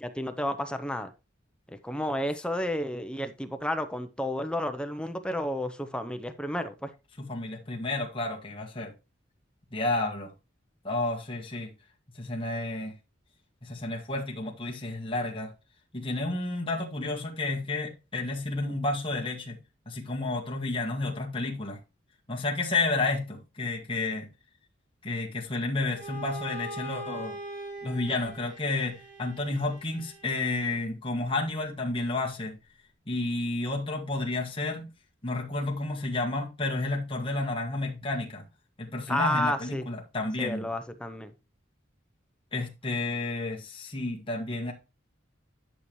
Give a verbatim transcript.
y a ti no te va a pasar nada. Es como eso de, y el tipo, claro, con todo el dolor del mundo, pero su familia es primero, pues. Su familia es primero, claro, que iba a ser. Diablo. Oh, sí, sí. Esa escena es, esa escena es fuerte y como tú dices, es larga. Y tiene un dato curioso que es que él le sirve en un vaso de leche, así como a otros villanos de otras películas. No sé a qué se deberá esto, que, que, que, que suelen beberse un vaso de leche los, los villanos. Creo que Anthony Hopkins eh, como Hannibal también lo hace. Y otro podría ser, no recuerdo cómo se llama, pero es el actor de La Naranja Mecánica. El personaje en la Ah, sí, película sí, él lo también. hace también. Este, sí, también.